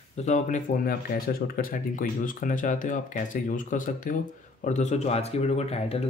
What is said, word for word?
दोस्तों आप अपने फ़ोन में आप कैसे शॉर्टकट सेटिंग को यूज़ करना चाहते हो, आप कैसे यूज़ कर सकते हो। और दोस्तों जो आज की वीडियो का टाइटल